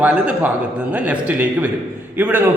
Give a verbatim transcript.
വലത് ഭാഗത്ത് നിന്ന് ലെഫ്റ്റിലേക്ക് വരും. ഇവിടെ